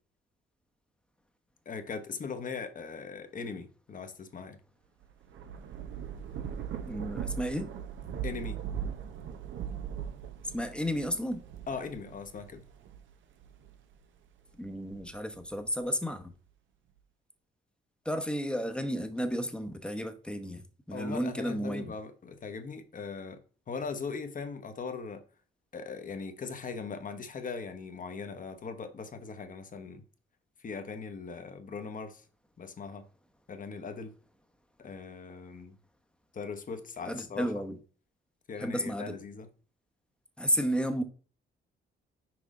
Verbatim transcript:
آه، كانت اسم الاغنيه انمي، لو عايز تسمعها يعني. مم، اسمها ايه؟ انمي. اسمها انمي اصلا؟ اه انمي، اه اسمها كده. مم، مش عارفها بصراحة، بس أنا بسمعها. تعرف ايه اغاني اجنبي اصلا بتعجبك تاني يعني من عموما اللون كده اغاني اجنبي المميز؟ ب- بتعجبني. آه هو انا ذوقي فاهم اعتبر، آه يعني كذا حاجه، ما ما عنديش حاجه يعني معينه، اعتبر ب- بسمع كذا حاجه. مثلا في اغاني ال- برونو مارس بسمعها، في اغاني الادل، آه تايلور سويفت ساعات عادل حلو الصراحه، قوي. في بحب اغاني اسمع لها عادل. لذيذه. احس ان هي م-